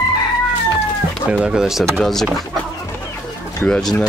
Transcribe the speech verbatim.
Evet arkadaşlar, birazcık güvercinler